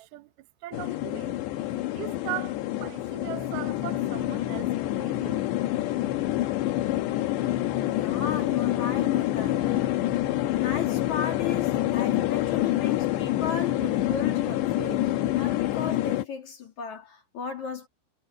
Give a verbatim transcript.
action instead of blame. You stop punishing yourself for someone else's Yeah, you're right, Ketan. Nice part is life eventually brings people who build your faith, not because they fix wha- what was